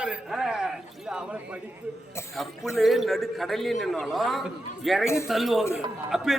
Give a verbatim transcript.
கப்பலே நடு கடல்ல நின்னாலும் இறங்கி தள்ளுவாங்க. அப்ப